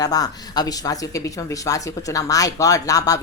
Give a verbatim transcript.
अविश्वासियों के बीच में विश्वासियों को चुना। माय गॉड, लाबा